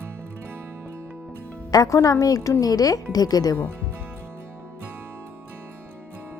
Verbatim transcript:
এখন আমি একটু নেড়ে ঢেকে দেব।